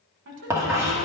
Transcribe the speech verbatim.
I took tuition